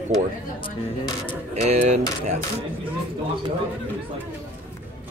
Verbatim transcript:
Four. Mm-hmm. And pass.